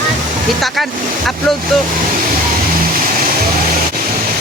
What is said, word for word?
Kita kan upload to